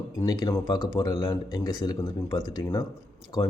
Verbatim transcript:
இன்றைக்கி நம்ம பார்க்க போகிற லேண்ட் எங்கே சேலுக்கு வந்துருக்குன்னு பார்த்துட்டிங்கன்னா